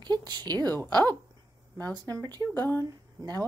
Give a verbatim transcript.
Look at you. Oh, mouse number two gone. Now